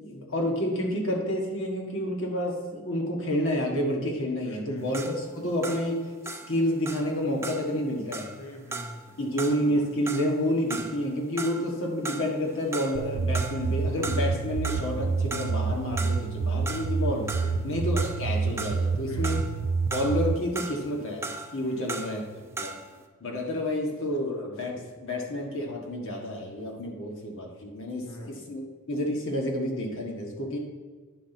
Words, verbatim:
और क्यों क्योंकि करते इसलिए हैं क्योंकि उनके पास उनको खेलना है, आगे बढ़ के खेलना ही है, तो बॉलर्स को तो अपने स्किल्स दिखाने का मौका तक नहीं मिलता है कि जो उनमें स्किल्स है वो नहीं दिखती हैं, क्योंकि वो तो सब डिपेंड करता है बॉलर बैट्समैन पे। अगर बैट्समैन ने शॉट अच्छे तरह बाहर मार दिया तो बाहर चली थी बॉल, नहीं तो उसका कैच हो जाता। तो इसमें बॉलर की तो किस्मत है कि वो चल रहा है, बट अदरवाइज तो बैट्स बैट्समैन के हाथ में ज़्यादा है। अपनी बॉल से बात की मैंने इस इस नज़रिए से वैसे कभी देखा नहीं था इसको कि